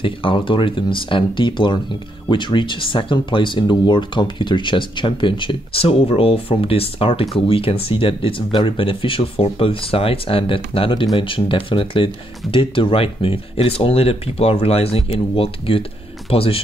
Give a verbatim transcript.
algorithms and deep learning, which reached second place in the World Computer Chess Championship. So overall, from this article we can see that it's very beneficial for both sides and that Nano Dimension definitely did the right move. It is only that people are realizing in what good position